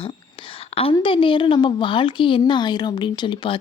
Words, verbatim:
அந்த நேரம் நம்ம வாழ்க்கை என்ன ஆயிரும் அப்படின்னு சொல்லி பார்த்து